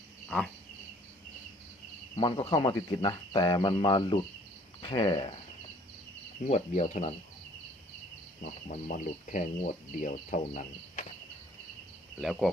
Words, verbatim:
อ่ะมันก็เข้ามาติดๆนะแต่มันมาหลุดแค่งวดเดียวเท่านั้นเนาะมันมาหลุดแค่งวดเดียวเท่านั้นแล้วก็